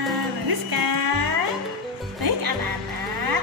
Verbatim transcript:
Bagus kan? Baik anak-anak.